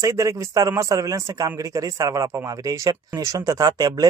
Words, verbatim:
સહિત દરેક વિસ્તારોમાં સર્વેલન્સની કામગીરી કરી સારવાર આપવામાં આવી રહી છે. નિઃશુલ્ક તથા ટેબ્લેટ